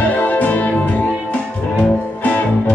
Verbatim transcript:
(no speech)